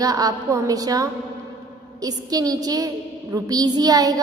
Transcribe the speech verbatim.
आपको हमेशा इसके नीचे रुपीज़ ही आएगा।